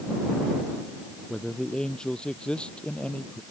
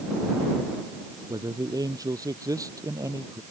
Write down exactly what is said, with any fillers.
Whether the angels exist in any group